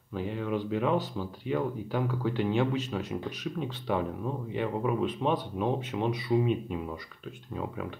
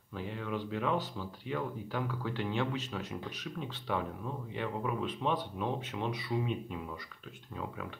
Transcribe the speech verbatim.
Но я ее разбирал, смотрел, и там какой-то необычный очень подшипник вставлен. Ну, я его попробую смазать, но, в общем, он шумит немножко. То есть у него прям